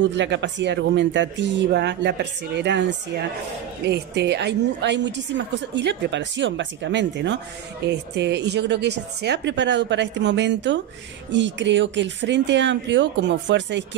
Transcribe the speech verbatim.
la capacidad argumentativa, la perseverancia, este, hay, hay muchísimas cosas, y la preparación básicamente, ¿no? Este, y yo creo que ella se ha preparado para este momento, y creo que el Frente Amplio, como fuerza de izquierda,